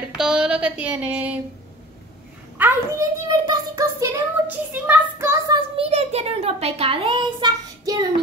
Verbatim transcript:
todo lo que tiene. Ay, miren, Divertásicos tiene muchísimas cosas. Miren, tiene un rompecabezas, tiene un